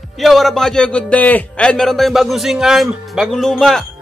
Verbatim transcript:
Yo, what up mga Choy? Good day! Ayan, meron tayong bagong swing arm, bagong luma.